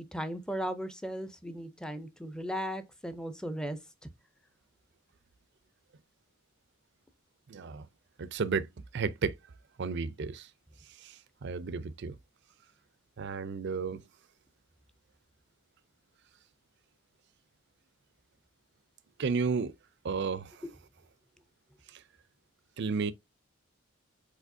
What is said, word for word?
time for ourselves, we need time to relax and also rest. Yeah, it's a bit hectic on weekdays. I agree with you. And uh, can you uh, tell me